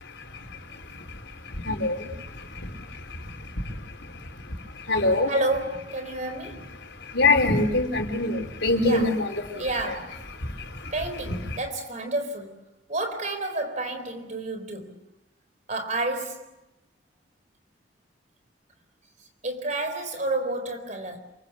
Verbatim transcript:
Hello, hello. Hello, can you hear me? Yeah, yeah, you can continue. Painting is Yeah, wonderful. yeah. Painting, that's wonderful. What kind of a painting do you do? A ice, a crisis, or a watercolor?